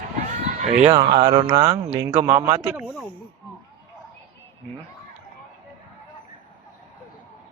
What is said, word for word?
Ayan, ang araw ng linggo, mga matik. Hmm?